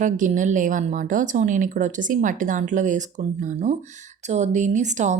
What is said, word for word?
గిన్నెలు లేవన్నమాట. సో నేను ఇక్కడ వచ్చేసి మట్టి దాంట్లో వేసుకుంటున్నాను. సో దీన్ని స్టవ్